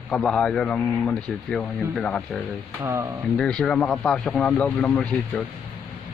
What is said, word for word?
kabahayan ng munisipyo, yung pinaka-terrace. Uh, Hindi sila makapasok ng loob ng munisipyo.